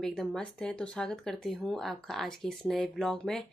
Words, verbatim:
एकदम मस्त हैं। तो स्वागत करती हूँ आपका आज के इस नए ब्लॉग में।